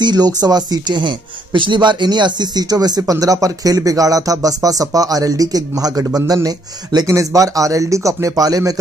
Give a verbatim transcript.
अस्सी लोकसभा सीटें हैं। पिछली बार इन्हीं अस्सी सीटों में से पंद्रह पर खेल बिगाड़ा था बसपा सपा आरएलडी के महागठबंधन ने, लेकिन इस बार आरएलडी को अपने पाले में